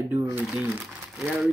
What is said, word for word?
Do a redeem. We gotta